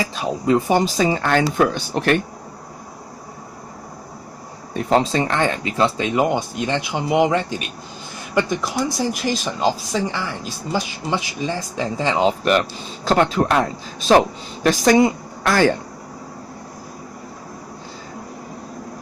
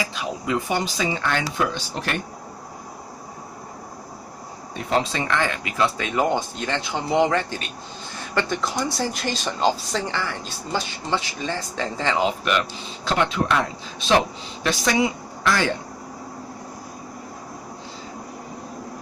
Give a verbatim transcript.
metal will form zinc iron first, okay? They form zinc iron because they lost electron more readily. But the concentration of zinc iron is much, much less than that of the copper two ion. So the zinc iron